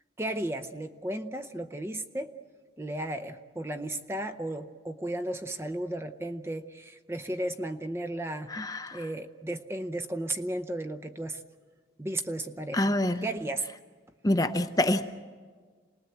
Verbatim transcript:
¿Qué harías? ¿Le cuentas lo que viste? Le, ha- por la amistad o, o cuidando su salud, de repente prefieres mantenerla eh, des- en desconocimiento de lo que tú has visto de su A pareja. ver, ¿Qué harías? mira, esta, es-